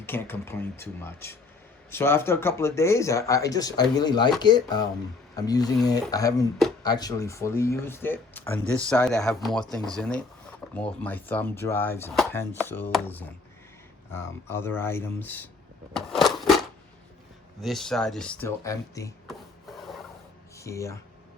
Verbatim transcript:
you can't complain too much. So after a couple of days, I, I just, I really like it. Um, I'm using it. I haven't actually fully used it. On this side, I have more things in it. More of my thumb drives and pencils and um, other items. This side is still empty here.